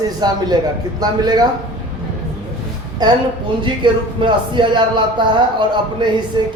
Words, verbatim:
हिस्सा मिलेगा। कितना मिलेगा? एन पूंजी के रूप में अस्सी हजार लाता है और अपने हिस्से